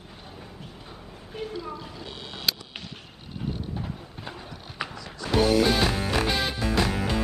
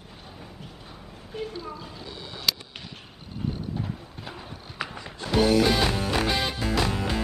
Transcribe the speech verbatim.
Please, Mom.